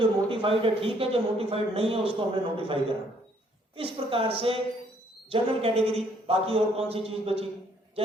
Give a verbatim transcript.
जो नोटिफाइड है ठीक है, जो नोटिफाइड नहीं है उसको हमने नोटिफाई करा। इस प्रकार से जनरल कैटेगरी। बाकी और कौन सी चीज बची?